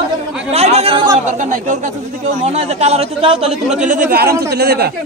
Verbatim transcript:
নাই কেউ কাছে যদি কেউ মনে হয় যে কালার হইতে চাও তাহলে তোমরা চলে যাবে, আরামসে চলে যাবে।